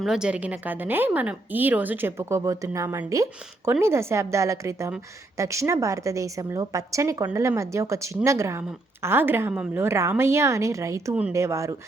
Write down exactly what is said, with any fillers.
లో జరిగిన కథనే మనం ఈరోజు చెప్పుకోబోతున్నామండి. కొన్ని దశాబ్దాల క్రితం దక్షిణ భారతదేశంలో పచ్చని కొండల మధ్య ఒక చిన్న గ్రామం. ఆ గ్రామంలో రామయ్య అనే రైతు ఉండేవారు.